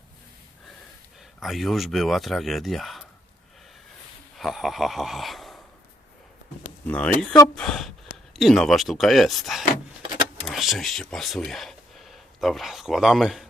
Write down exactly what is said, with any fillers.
A już była tragedia. Ha, ha, ha, ha, ha. No i hop. I nowa sztuka jest. Na szczęście pasuje. Dobra, składamy.